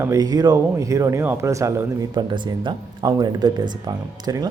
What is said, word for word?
நம்ம ஹீரோவும் ஹீரோனையும் அப்போலோ ஸ்டாரில் வந்து மீட் பண்ணுற சீன் தான் அவங்க ரெண்டு பேர் பேசிப்பாங்க. சரிங்களா?